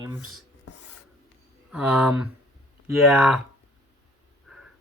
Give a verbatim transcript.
games. Um, yeah.